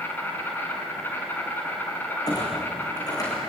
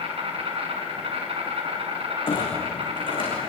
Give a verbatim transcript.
(no speech)